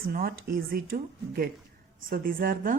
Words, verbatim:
It's not easy to get. So these are the